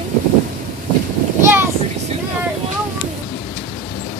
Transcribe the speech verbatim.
Yes. Pretty soon,